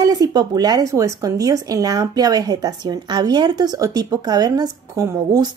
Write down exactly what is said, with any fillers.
y populares o escondidos en la amplia vegetación, abiertos o tipo cavernas como guste.